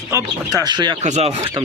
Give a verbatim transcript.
Оп, та, що я казав, там